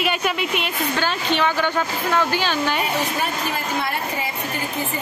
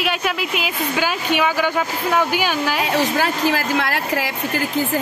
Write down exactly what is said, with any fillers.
E aí também tem esses branquinhos agora já pro final de ano, né? É, os branquinhos é de malha crepe, fica de quinze reais.